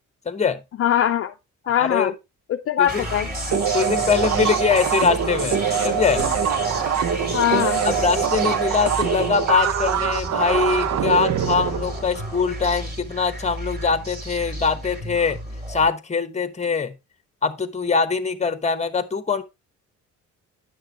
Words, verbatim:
समझे? हाँ, हाँ, हाँ, अरे हाँ, उसके कुछ बाद दिन बताए। कुछ दिन पहले मिल गया ऐसे रास्ते में, समझे? हाँ, अब रास्ते में मिला तो लगा बात करने, भाई क्या था हम लोग का स्कूल टाइम, कितना अच्छा हम लोग जाते थे, गाते थे, साथ खेलते थे। अब तो तू याद ही नहीं करता है। मैं कहा तू कौन